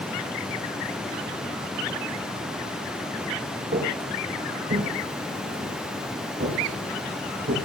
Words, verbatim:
(no speech)